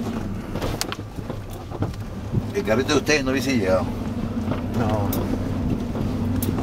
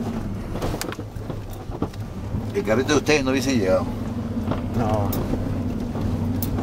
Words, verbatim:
El carrito de ustedes no hubiese llegado. No.